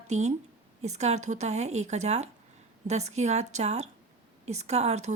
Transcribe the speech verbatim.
तीन, इसका अर्थ होता है एक हज़ार। दस की घात चार, इसका अर्थ